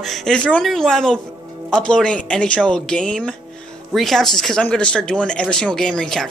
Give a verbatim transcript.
If you're wondering why I'm uploading N H L game recaps, it's because I'm going to start doing every single game recap.